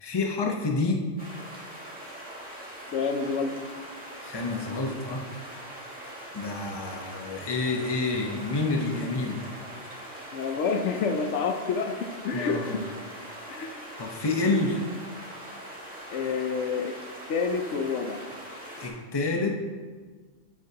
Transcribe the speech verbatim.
في حرف دي. خامس غلطة. خامس غلطة. ده ايه ايه مين الجميل؟ انا بقول لك ما تعرفش بقى. طب في ال الثالث والرابع. الثالث